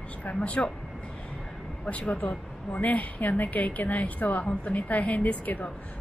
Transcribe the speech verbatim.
控えましょう。お仕事もね、やんなきゃいけない人は本当に大変ですけど、